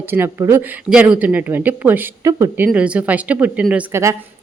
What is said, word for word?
వచ్చినప్పుడు జరుగుతున్నటువంటి ఫస్ట్ పుట్టినరోజు ఫస్ట్ పుట్టినరోజు కదా